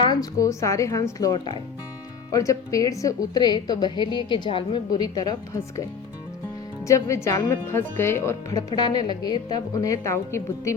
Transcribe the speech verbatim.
सांझ को सारे हंस लौट आए और जब पेड़ से उतरे तो बहेलिए के जाल में बुरी तरह फंस गए। जब वे जाल में फंस गए और फड़फड़ाने लगे तब उन्हें ताऊ की बुद्धि